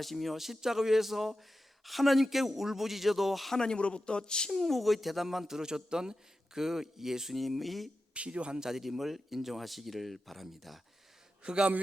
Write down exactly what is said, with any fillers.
하시며 십자가 위에서 하나님께 울부짖어도 하나님으로부터 침묵의 대답만 들으셨던 그 예수님이 필요한 자들임을 인정하시기를 바랍니다. 흑암